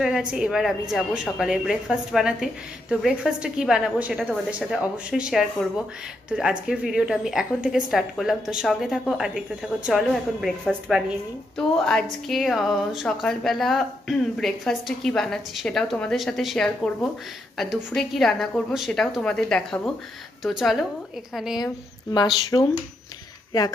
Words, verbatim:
হয়ে গেছে। এবার আমি যাব সকালে ব্রেকফাস্ট বানাতে। তো ব্রেকফাস্টে কি বানাবো সেটা তোমাদের সাথে অবশ্যই শেয়ার করব। তো আজকের ভিডিওটা আমি এখন থেকে স্টার্ট করলাম, তো সঙ্গে থাকো আর দেখতে থাকো। চলো এখন ব্রেকফাস্ট বানিয়ে নিই। তো আজকে সকালবেলা ব্রেকফাস্টে কি বানাচ্ছি সেটাও তোমাদের সাথে শেয়ার করব, আর দুপুরে কি রান্না করব সেটাও তোমাদের দেখাবো। তো চলো, এখানে মাশরুম